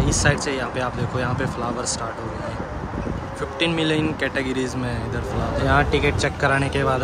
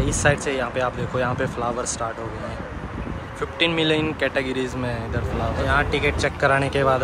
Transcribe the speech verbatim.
इस साइड से यहाँ पे आप देखो, यहाँ पे फ्लावर स्टार्ट हो गए हैं। फिफ्टीन मिलियन कैटेगरीज में इधर फ्लावर। यहाँ टिकट चेक कराने के बाद